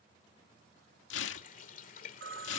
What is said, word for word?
(no speech)